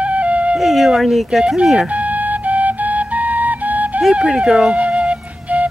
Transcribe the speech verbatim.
Hey you, Arnika, come here. Hey pretty girl.